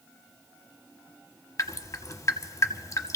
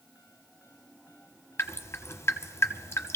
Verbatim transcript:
(no speech)